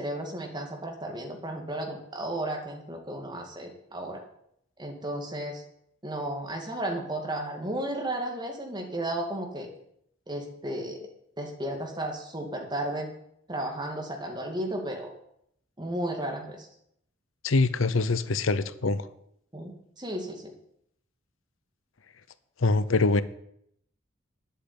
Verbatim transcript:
cerebro se me cansa para estar viendo, por ejemplo, la computadora, que es lo que uno hace ahora. Entonces, no, a esas horas no puedo trabajar. Muy raras veces me he quedado como que, este, despierta hasta súper tarde trabajando, sacando alguito, pero muy raras veces. Sí, casos especiales, supongo. Mm, sí, sí, sí. Ah, pero bueno.